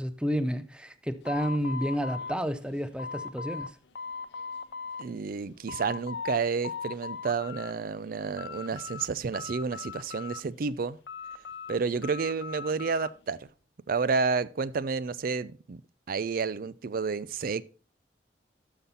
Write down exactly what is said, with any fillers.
Entonces tú dime, ¿qué tan bien adaptado estarías para estas situaciones? Eh, quizás nunca he experimentado una, una, una sensación así, una situación de ese tipo, pero yo creo que me podría adaptar. Ahora cuéntame, no sé, ¿hay algún tipo de insecto